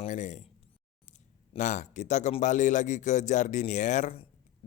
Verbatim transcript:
Ini. Nah, kita kembali lagi ke jardinier.